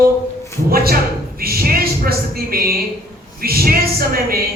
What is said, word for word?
वचन विशेष परिस्थिति में, विशेष समय में